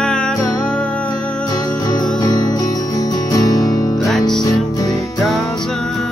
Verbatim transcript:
(no speech)